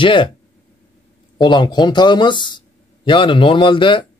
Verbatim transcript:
C olan kontağımız, yani normalde